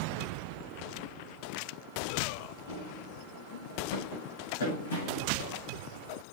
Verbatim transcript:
(no speech)